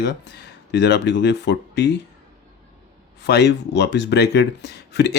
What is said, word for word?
तो इधर आप लिखोगे फोर्टी फाइव, वापस ब्रैकेट, फिर